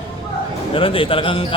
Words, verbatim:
Pero hindi, talagang